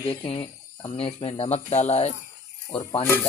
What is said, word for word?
देखें हमने इसमें नमक डाला है और पानी डाला।